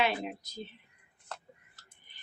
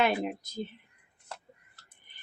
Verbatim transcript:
Energy है।